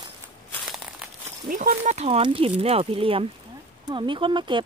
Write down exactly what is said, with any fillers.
มีคนมาถอนถิ่มแล้วพี่เลี้ยมมีคนมาเก็บ